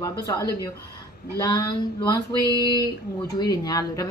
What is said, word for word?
ဘာဖြစ်လို့အဲ့လိုမျိုးလမ်းလွမ်းဆွေးငိုကြွေးတွေများလို့